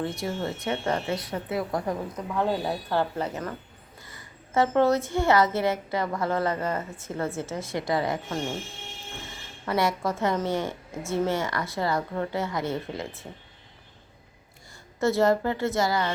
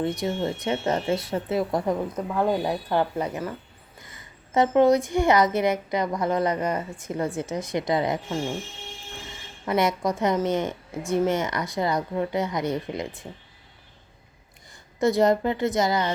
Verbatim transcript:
পরিচয় হয়েছে, তাদের সাথেও কথা বলতে ভালোই লাগে, খারাপ লাগে না। তারপর ওই যে আগের একটা ভালো লাগা ছিল যেটা, সেটা আর এখন নেই। মানে এক কথায় আমি জিমে আসার আগ্রহটা হারিয়ে ফেলেছি। তো জয়পুরহাটে যারা